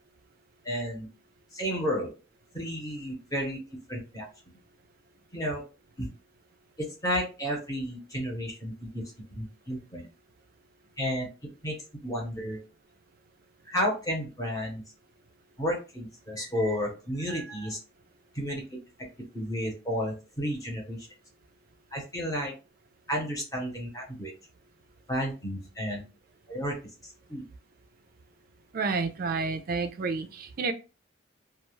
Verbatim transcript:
And same word, three very different reactions. You know, it's like every generation gives a unique imprint, and it makes me wonder, how can brands, workplaces, or communities communicate effectively with all three generations? I feel like understanding language, values, and priorities is key. Right, right. I agree. You know,